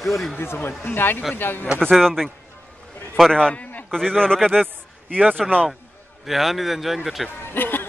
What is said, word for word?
Pure Hindi someone. Daddy Punjabi. You have to say something for Rehan, because he's going to look at this years from now. Rehan is enjoying the trip.